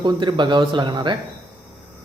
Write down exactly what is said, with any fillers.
कोणतरी बघावंच लागणार आहे.